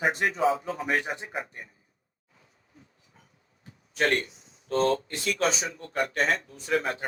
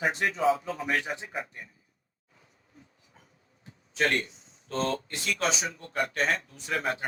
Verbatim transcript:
ढंग से जो आप लोग हमेशा से करते हैं। चलिए तो इसी क्वेश्चन को करते हैं दूसरे मेथड